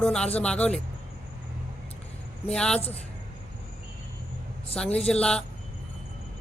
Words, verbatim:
अर्ज मागवले. मी आज सांगली जिल्हा